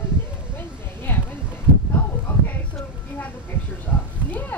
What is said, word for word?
Wednesday, yeah, Wednesday. Oh, okay, so you had the pictures up. Yeah.